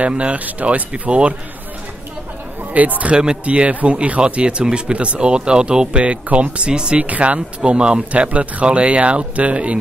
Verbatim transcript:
demnächst uns bevor. Jetzt kommen die, ich habe die zum Beispiel das Adobe Comp C C kennt, wo man am Tablet kann layouten kann.